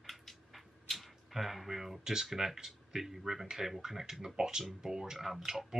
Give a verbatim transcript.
And we'll disconnect the ribbon cable connecting the bottom board and the top board.